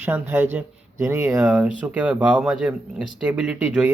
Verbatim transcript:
નુકસાન થાય છે, જેની શું કહેવાય ભાવમાં જે સ્ટેબિલિટી જોઈએ